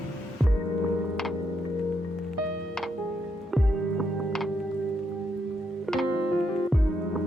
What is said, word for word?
(no speech)